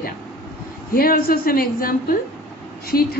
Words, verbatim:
Here also some example. She